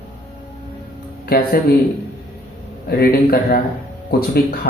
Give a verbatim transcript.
कैसे भी रीडिंग कर रहा है, कुछ भी खा